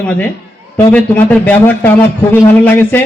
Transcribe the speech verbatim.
মাঝে, তবে তোমাদের ব্যবহারটা আমার খুবই ভালো লাগেছে।